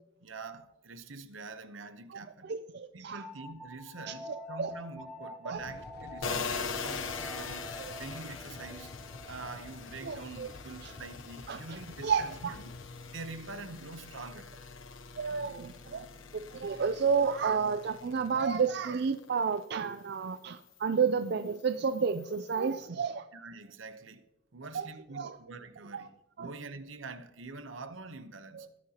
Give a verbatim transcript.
Yeah, rest is where the magic happens. People think results come from workout, but actually results come from when you exercise, uh, you break down muscles slightly. During distance runs, they repair and grow stronger. Okay, also uh, talking about the sleep uh, can uh, under the benefits of the exercise. Yeah, exactly. Poor sleep means poor recovery, low energy, and even hormonal imbalance.